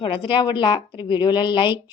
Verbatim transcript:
थोडा जरी आवडला तर व्हिडिओला लाईक